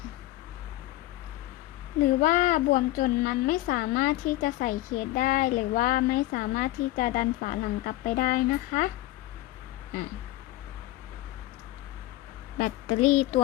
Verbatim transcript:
หรือว่าบวมจนมันไม่สามารถที่จะใส่เคสได้หรือว่าไม่สามารถที่จะดันฝาหลังกลับไปได้นะคะอ่ะแบตเตอรี่ตัว